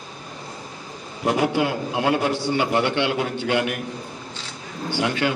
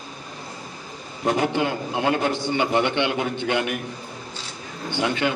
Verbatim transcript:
ప్రభుత్వం అమలు పరుస్తున్న పథకాల గురించి కానీ సంక్షేమ